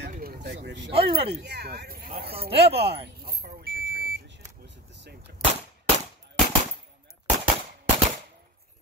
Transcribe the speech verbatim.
Are you ready? Yeah. Stand by. How far was your transition? Was it the same time?